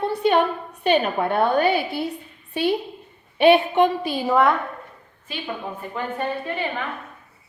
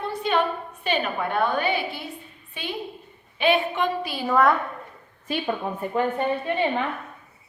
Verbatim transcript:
función seno cuadrado de x, ¿sí?, es continua, ¿sí?, por consecuencia del teorema,